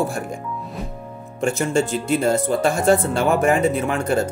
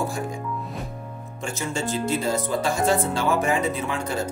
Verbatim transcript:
भरल्या. प्रचंड जिद्दीनं स्वतःचाच नवा ब्रँड निर्माण करत